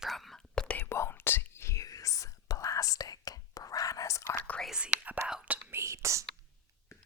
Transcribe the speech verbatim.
from, but they won't use plastic. Piranhas are crazy about meat.